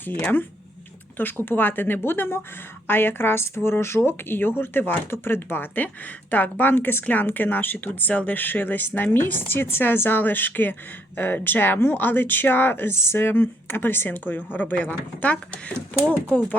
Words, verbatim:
є. Тож купувати не будемо, а якраз творожок і йогурти варто придбати. Так, банки-склянки наші тут залишились на місці. Це залишки джему, алича з апельсинкою робила. Так, по ковбасі.